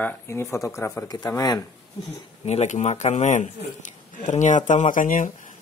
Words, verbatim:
Ini fotografer kita, men. Ini lagi makan, men. Ternyata makannya